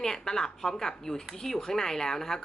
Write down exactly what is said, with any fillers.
เนี่ยตลับพร้อมกับอยู่ที่อยู่ข้างในแล้วนะคะ